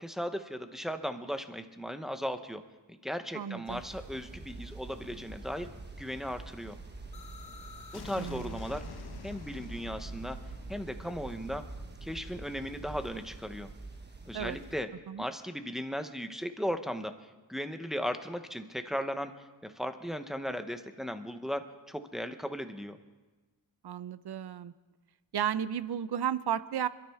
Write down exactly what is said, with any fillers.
tesadüf ya da dışarıdan bulaşma ihtimalini azaltıyor ve gerçekten Anladım. Mars'a özgü bir iz olabileceğine dair güveni artırıyor. Bu tarz doğrulamalar hem bilim dünyasında hem de kamuoyunda keşfin önemini daha da öne çıkarıyor. Evet. Hı Özellikle hı. Mars gibi bilinmezliği yüksek bir ortamda güvenilirliği artırmak için tekrarlanan ve farklı yöntemlerle desteklenen bulgular çok değerli kabul ediliyor. Anladım. Yani bir bulgu hem farklı yer